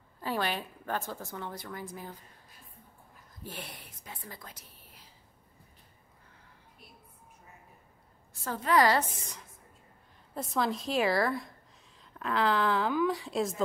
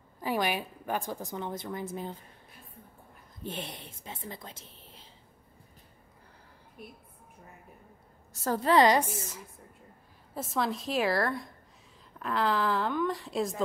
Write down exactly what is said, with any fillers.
Anyway, that's what this one always reminds me of. Yes, Passamaquoddy. Pete's Dragon. So this, this one here um, is the